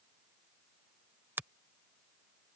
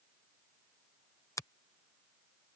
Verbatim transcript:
(no speech)